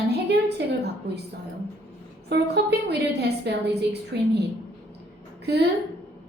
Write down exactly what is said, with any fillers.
해결책을 갖고 있어요. For coping with the Death Valley's extreme heat. 그